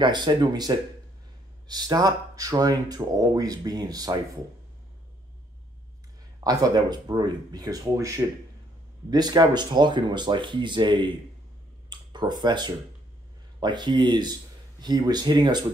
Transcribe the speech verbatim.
I said to him, he said, stop trying to always be insightful. I thought that was brilliant because holy shit, this guy was talking to us like he's a professor. Like he is, he was hitting us with